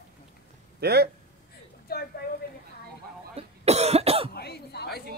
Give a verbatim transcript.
เดี๋ยวจอยไปว่าเป็นใคร